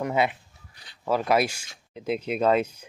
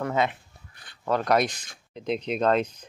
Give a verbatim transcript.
मौसम है। और गाइस ये देखिए गाइस